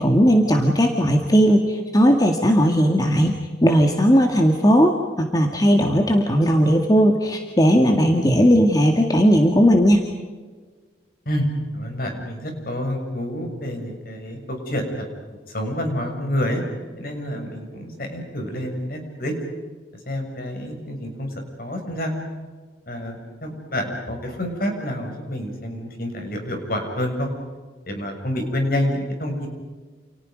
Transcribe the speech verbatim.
Cũng nên chọn các loại phim nói về xã hội hiện đại, đời sống ở thành phố hoặc là thay đổi trong cộng đồng địa phương để mà bạn dễ liên hệ với trải nghiệm của mình nha. Ừm, cảm ơn bạn. Mình rất có hứng thú về những cái câu chuyện thật sống văn hóa con người ấy, thế nên là mình cũng sẽ thử lên Netflix và xem cái chương trình Không sợ khó xem sao. Ờ, theo bạn có cái phương pháp nào giúp mình xem phim tài liệu hiệu quả hơn không? Để mà không bị quên nhanh những cái thông tin?